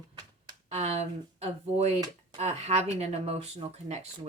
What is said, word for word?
um, avoid uh, having an emotional connection with